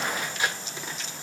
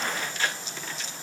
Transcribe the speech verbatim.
(no speech)